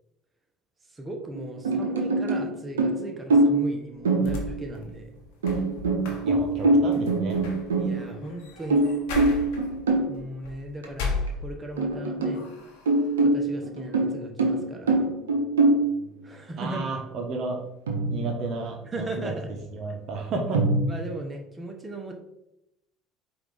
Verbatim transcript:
すごくもう寒いから暑い、暑いから寒いにもなるだけなんで。いや、もう極端ですね。いや、本当に。もうね、だからこれからまたね、私が好きな夏が来ますから。ああ、僕の苦手な夏が来てしまった。まあでもね、気持ちのも